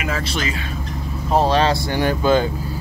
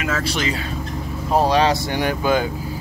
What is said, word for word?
And actually haul ass in it, but